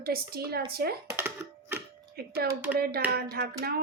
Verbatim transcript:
একটা স্টিল আছে, একটা উপরে ঢাকনাও